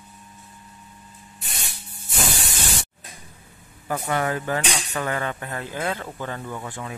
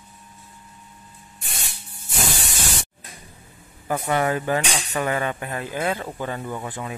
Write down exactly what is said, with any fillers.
Pakai ban akselera P H I R ukuran dua nol lima